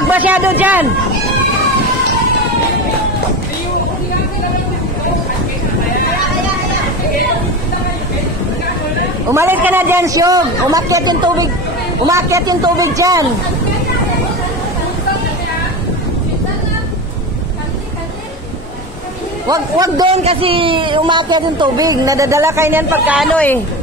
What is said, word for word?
Masyado dyan. Umalis ka na dyan, Syog. Umakyat yung tubig. Umakyat yung tubig dyan. Wag, wag doon kasi umakyat yung tubig. Nadadala kayo niyan pagkano eh.